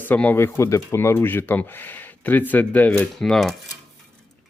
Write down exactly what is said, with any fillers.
Сама виходить по наружі там тридцять дев'ять на